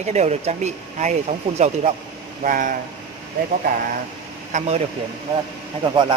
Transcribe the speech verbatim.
Sẽ đều được trang bị hai hệ thống phun dầu tự động và đây có cả hammer điều khiển hay còn gọi là